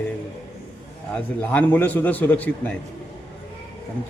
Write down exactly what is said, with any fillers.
आज लहान मुलं सुद्धा सुरक्षित नाहीत, कारण